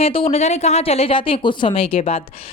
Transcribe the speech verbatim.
हैं तो वो न जाने कहाँ चले जाते हैं कुछ समय के बाद।